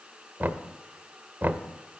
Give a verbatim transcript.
(no speech)